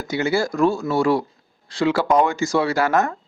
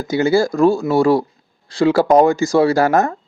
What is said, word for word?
ವ್ಯಕ್ತಿಗಳಿಗೆ ರು ನೂರು. ಶುಲ್ಕ ಪಾವತಿಸುವ ವಿಧಾನ